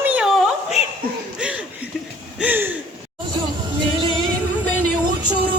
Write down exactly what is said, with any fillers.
Meleğim beni uçur.